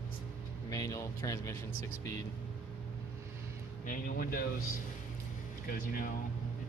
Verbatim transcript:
Manual transmission, six speed. Manual windows, because you know